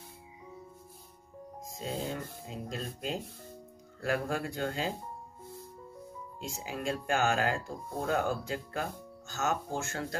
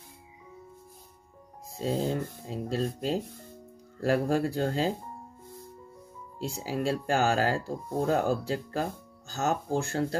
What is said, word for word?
same angle पे लगभग जो है इस एंगल पे आ रहा है, तो पूरा ऑब्जेक्ट का हाफ पोर्शन तक